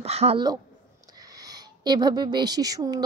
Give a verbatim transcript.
ভালো, এভাবে বেশি সুন্দর